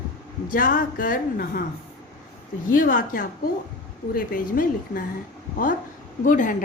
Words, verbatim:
जाकर नहा। तो ये वाक्य आपको पूरे पेज में लिखना है और गुड हैंड